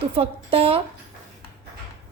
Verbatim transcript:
तू फक्त